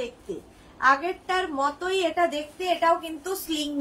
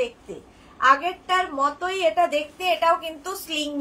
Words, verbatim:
দেখতে, আগেরটার মতোই এটা দেখতে। এটাও কিন্তু স্লিং